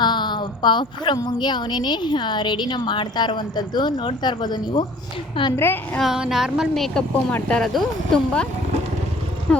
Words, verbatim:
ಪಾವಪುರಮ್ಮಂಗೆ ಅವನೇ ರೆಡಿನ ಮಾಡ್ತಾ ಇರುವಂಥದ್ದು ನೋಡ್ತಾ ಇರ್ಬೋದು ನೀವು. ಅಂದರೆ ನಾರ್ಮಲ್ ಮೇಕಪ್ಪು ಮಾಡ್ತಾ ಇರೋದು, ತುಂಬ